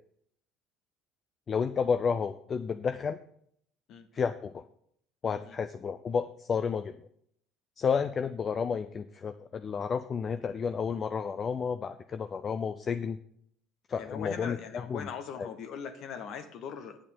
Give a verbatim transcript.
لو أنت برّاها وبت بتدخّن إمم. في عقوبة، إمم. وهتتحاسب وعقوبة صارمة جدًا، سواءً كانت بغرامة يمكن ف اللي أعرفه إن هي تقريبًا أول مرّة غرامة، بعد كده غرامة وسجن، يعني هو فالموضوع هنا مش يعني هو سهل هنا ومش عذرًا هو سهل. بيقول لك هنا لو عايز تضُر